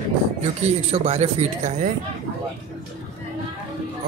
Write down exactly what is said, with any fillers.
जो कि एक सौ बारह फीट का है।